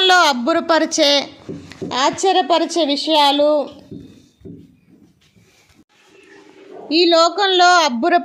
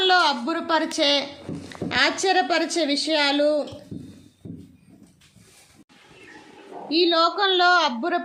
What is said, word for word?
లో అబ్బురపరిచే ఆశ్చర్యపరిచే విషయాలు ఈ లోకంలో అబ్బుర